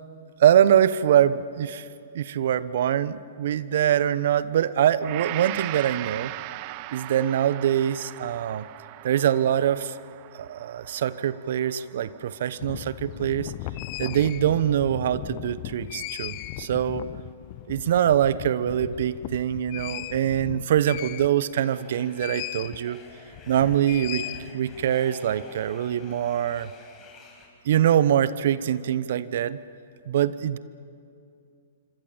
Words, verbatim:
I don't know if you are if if you are born with that or not, but I w- one thing that I know is that nowadays um, there's a lot of uh, soccer players, like professional soccer players, that they don't know how to do tricks too. So it's not a, like a really big thing, you know. And for example, those kind of games that I told you normally re- requires like a really more, you know, more tricks and things like that. But it